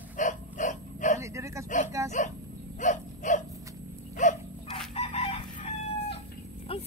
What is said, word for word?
Dali dire kas pikas.